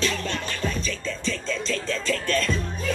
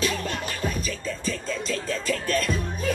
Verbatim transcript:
Take that, take that, take that, take that.